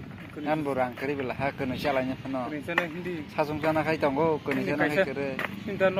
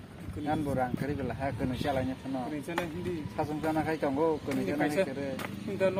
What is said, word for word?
Nan borang kiri belah kena salahnya penuh. Kena salah hindi. Sasung sana kai tonggo kena sana kiri.